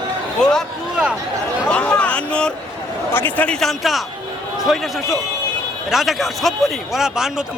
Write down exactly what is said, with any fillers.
বায়ান্নর পাকিস্তানি জান্তা, স্বৈর শাসক, রাজাকার সব বলি, ওরা বায়ান্নতে